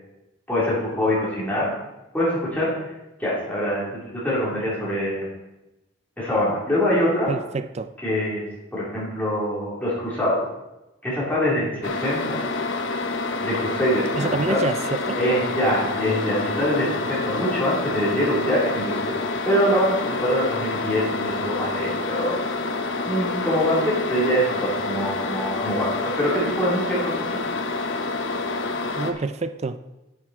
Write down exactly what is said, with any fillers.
puede ser tu hobby cocinar, puedes escuchar jazz. Ahora, yo, te yo te recomendaría sobre esa banda. Luego hay otra Perfecto. que es, por ejemplo, Los Cruzados, que esa está desde el sesenta, de Crusaders, Eso también es ¿verdad? jazz, ¿cierto? Es jazz, es jazz, está desde el sesenta, mucho antes de Yellow Jack, incluso. Pero no, para el dos mil diez estuvo más lento. Mm, Como contexto ya es como, como, como básico. Pero ¿qué tipo de música te gusta? Oh, perfecto.